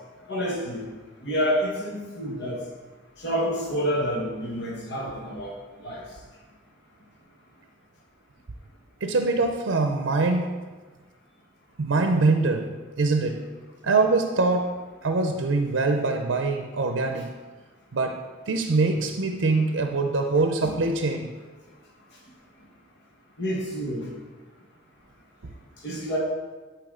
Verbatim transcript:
Honestly, we are eating food that travel further than we might have in our lives. It's a bit of a mind mind bender, isn't it? I always thought I was doing well by buying organic, but this makes me think about the whole supply chain. Me too. It's like